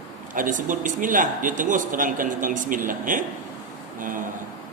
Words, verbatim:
ada sebut bismillah, dia terus terangkan tentang bismillah, ya. Ha.